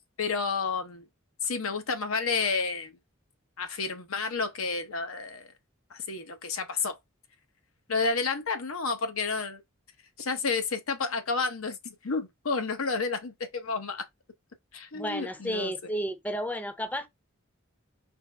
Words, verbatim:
Pero mm, sí, me gusta más vale afirmar lo que, lo- así, lo que ya pasó. Lo de adelantar, no, porque no, ya se, se está pa- acabando este tiempo, no lo adelantemos más. Bueno, No sí, sé. sí, pero bueno, capaz